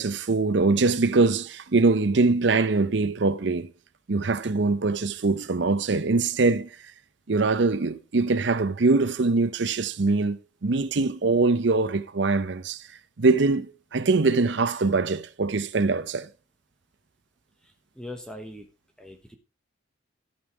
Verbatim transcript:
of food, or just because you know you didn't plan your day properly, you have to go and purchase food from outside. Instead, you rather you, you can have a beautiful nutritious meal meeting all your requirements within, I think, within half the budget what you spend outside. Yes, I I agree.